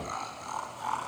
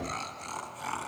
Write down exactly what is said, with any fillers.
(no speech)